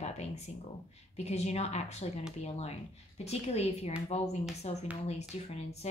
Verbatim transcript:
about being single, because you're not actually going to be alone, particularly if you're involving yourself in all these different